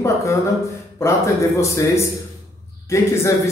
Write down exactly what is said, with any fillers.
bacana para atender vocês. Quem quiser